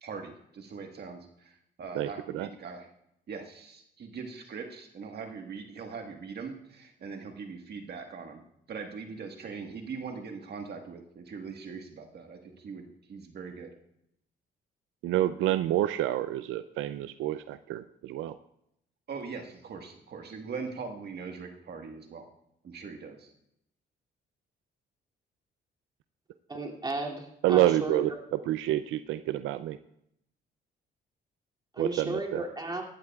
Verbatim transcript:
party, just the way it sounds. Uh, Thank you that for would be that. the guy. Yes, he gives scripts and he'll have you read. He'll have you read them, and then he'll give you feedback on them. But I believe he does training. He'd be one to get in contact with if you're really serious about that. I think he would. He's very good. You know, Glenn Morshower is a famous voice actor as well. Oh yes, of course, of course. And Glenn probably knows Rick Party as well. I'm sure he does. And Ed, I I'm love you, sure brother. I appreciate you thinking about me. I'm What's that, sure Mister? your app